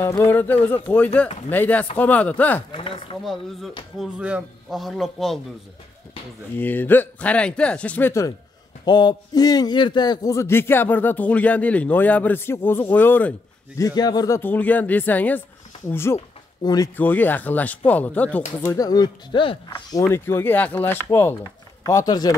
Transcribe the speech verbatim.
Bu yerda o'zi qo'ydi, maydasi qolmadi-da. Maydasi qolmadi, o'zi qo'zi ham oxirlab qoldi o'zi. Endi qarang-da, shishmay turing. Xo'p, eng ertangi qo'zi dekabrda tug'ilgan deylik. Noyabrski qo'zi qo'yavering. Dekabrda tug'ilgan desangiz, uje o'n ikki oyga yaqinlashib qoldi-da, to'qqiz oydan o'tdi-da, o'n ikki oyga yaqinlashib qoldi. Xotirjam